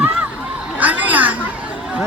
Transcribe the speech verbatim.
Ano yan?